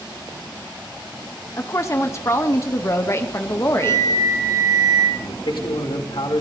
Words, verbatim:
Of course, I went sprawling into the road right in front of the lorry. Fixed me one of them powder